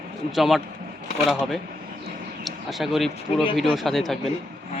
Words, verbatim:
জমা করা হবে। আশা করি পুরো ভিডিওর সাথেই থাকবেন।